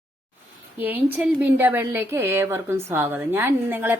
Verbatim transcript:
Angel ബിൻ്റെ വേൾഡിലേക്ക് ഏവർക്കും സ്വാഗതം. ഞാൻ നിങ്ങളെ